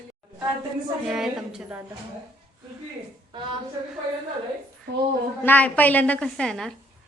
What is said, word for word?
हे आहेत आमचे दादा. हो नाही पहिल्यांदा कसं येणार